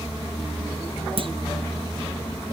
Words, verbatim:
(no speech)